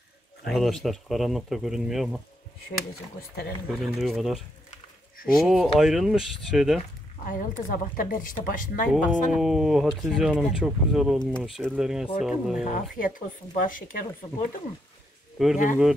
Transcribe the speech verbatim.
Arkadaşlar aynen. Karanlıkta görünmüyor ama. Şöylece gösterelim. Göründüğü kadar. Oo ayrılmış şeyden. Ayrıldı sabahtan beri işte başındayım. Oo, baksana. Oo Hatice Hanım çok güzel olmuş. Ellerine sağlık. Gördün mü? Afiyet olsun, baş şeker olsun. Gördün mü? Gördüm ya. gördüm.